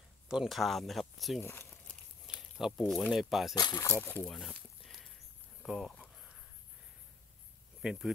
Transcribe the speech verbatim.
ต้นคามนะครับซึ่งเราปลูกไว้ในป่าเศรษฐกิจครอบครัวนะครับก็เป็นพื้น